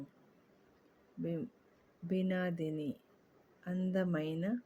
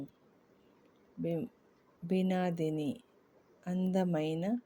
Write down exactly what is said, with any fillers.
B బినాదిని అందమైన